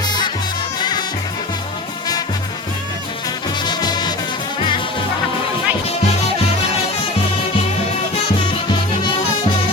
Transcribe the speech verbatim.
(no speech)